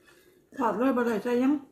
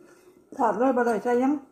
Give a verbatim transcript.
ขาดร้อยบาทใส่ยัง